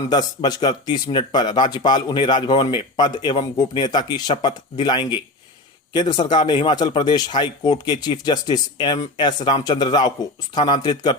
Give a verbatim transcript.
दस बजकर तीस मिनट पर राज्यपाल उन्हें राजभवन में पद एवं गोपनीयता की शपथ दिलाएंगे। केंद्र सरकार ने हिमाचल प्रदेश हाई कोर्ट के chief justice M S Ramchandra Rao को स्थानांतरित कर